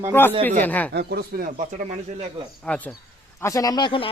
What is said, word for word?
Cross pigeon, হ্যাঁ cross pigeon, বাচ্চাটা মানুষ হলে এক লাখ। আচ্ছা আসেন আমরা এখন